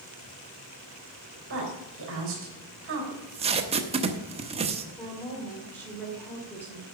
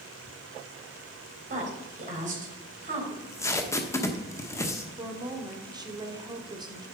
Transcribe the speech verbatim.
But he asked, how? For a moment she lay helpless